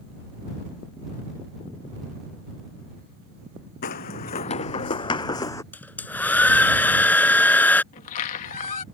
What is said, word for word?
(no speech)